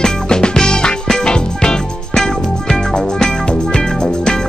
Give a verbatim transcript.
(no speech)